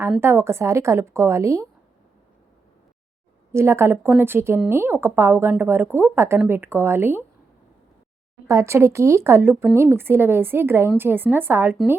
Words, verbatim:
అంతా ఒకసారి కలుపుకోవాలి. ఇలా కలుపుకున్న చికెన్ని ఒక పావు గంట వరకు పక్కన పెట్టుకోవాలి. పచ్చడికి కల్లుప్పుని మిక్సీలో వేసి గ్రైండ్ చేసిన సాల్ట్ని